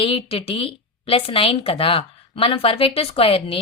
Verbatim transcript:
Eight tea plus nine కదా. మనం perfect స్క్వేర్ని